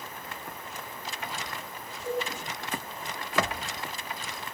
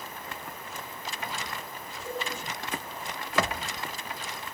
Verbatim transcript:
(no speech)